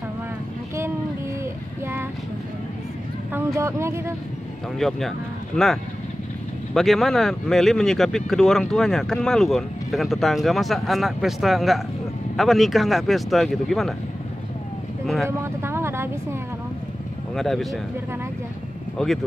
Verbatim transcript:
sama mungkin di ya tanggung jawabnya gitu. Tanggung jawabnya. Nah, bagaimana Meli menyikapi kedua orang tuanya? Kan malu kan dengan tetangga, masa anak pesta nggak apa nikah nggak pesta gitu, gimana? Menga- Memang tetangga nggak ada habisnya kan Om. Oh nggak ada habisnya. Biarkan aja. Oh gitu.